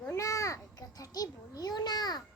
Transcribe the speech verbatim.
না, কথাটি বলিও না।